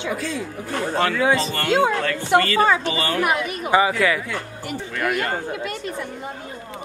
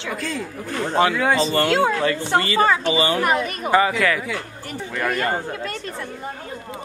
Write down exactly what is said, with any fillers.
Okay, okay. On alone, you like so weed far alone. It's not legal. Okay, okay. We are young. Your babies and love you all.